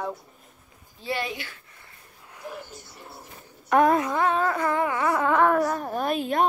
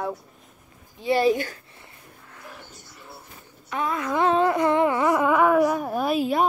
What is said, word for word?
Oh. Yay. Uh-huh. Yeah.